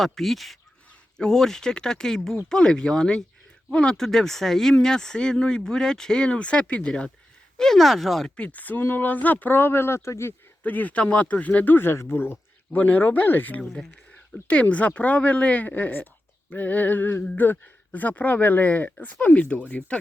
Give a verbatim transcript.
піч, горщик такий був, полив'яний. Воно туди все, і м'ясину, і бурячину, все підряд. І на жар підсунула, заправила тоді. Тоді ж томату ж не дуже ж було, бо не робили ж люди. Тим заправили, е, е, заправили з помідорів.